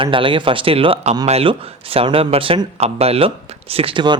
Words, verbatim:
and అలాగే first ఇయర్లో అమ్మాయిలు seventy one percent, అబ్బాయిల్లో sixty four